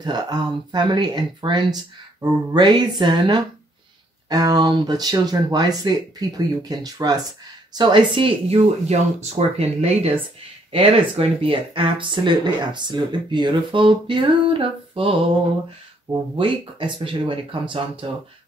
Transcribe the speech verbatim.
to um, family and friends, raising um, the children wisely, people you can trust. So I see you young Scorpion ladies, it is going to be an absolutely, absolutely beautiful, beautiful week, especially when it comes on to